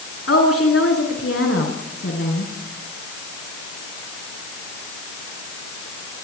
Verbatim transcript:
Oh, she's always at the piano, said Ben.